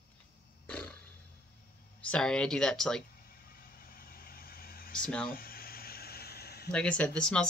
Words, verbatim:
Sorry, I do that to, like, smell. Like I said, this smells